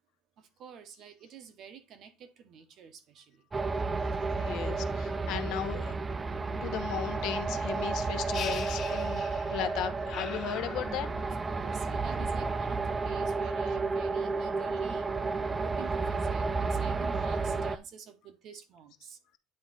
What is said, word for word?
Of course, like it is very connected to nature, especially. Yes, and now to the mountains, Hemis festivals in Ladakh. Have you heard about that? Of course, Ladakh is like one of the place where I am very eagerly hoping to visit. It's like the marks dances of Buddhist monks.